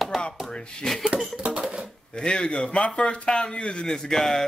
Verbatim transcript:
proper and shit. So here we go. It's my first time using this, guys.